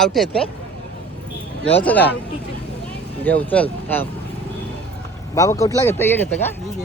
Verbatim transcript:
गावठी आहेत का? घ्यायचं का? घेऊ चल. हा बाबा कुठला घेतं? हे घेतं का?